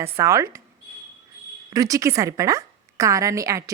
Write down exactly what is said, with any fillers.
salt, రుచికి సరిపడా కారాన్ని యాడ్